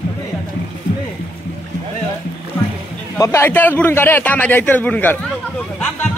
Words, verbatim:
पप्पा इथेच बुडून काढ, थांब माझ्या इथेच बुडून काढ.